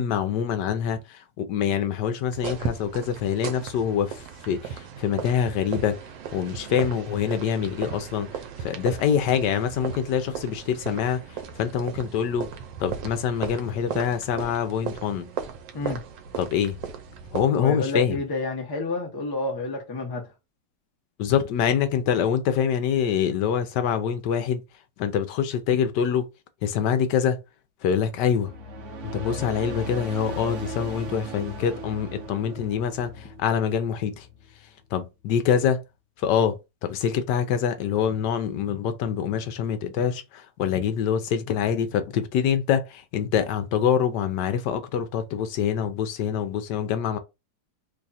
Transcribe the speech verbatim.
عموما عنها، وما يعني ما حاولش مثلا يبحث او كذا، فهيلاقي نفسه هو في في متاهة غريبة، ومش فاهم هو هنا بيعمل ايه اصلا. فده في اي حاجة، يعني مثلا ممكن تلاقي شخص بيشتري سماعة، فانت ممكن تقول له طب مثلا مجال المحيط بتاعها سبعة بوينت واحد، امم طب ايه؟ هو هو هو مش يقول لك ايه فاهم. ده يعني حلوه، هتقول له اه، هيقول لك تمام هاتها. بالظبط، مع انك انت لو انت فاهم يعني ايه اللي هو سبعة بوينت واحد، فانت بتخش التاجر بتقول له يا السماعة دي كذا، فيقول لك ايوه. انت بص على العلبة كده، هي هو اه دي سبعة بوينت واحد، فكده اطم- اطمنت ان دي مثلا اعلى مجال محيطي. طب دي كذا، فاه طب السلك بتاعها كذا، اللي هو من نوع متبطن بقماش عشان ما يتقطعش، ولا اجيب اللي هو السلك العادي. فبتبتدي انت انت عن تجارب وعن معرفة اكتر، وتقعد تبص هنا وتبص هنا وتبص هنا وتجمع